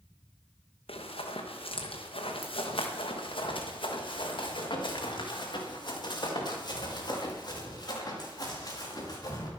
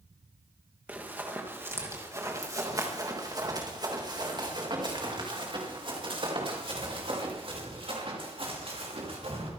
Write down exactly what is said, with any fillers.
(no speech)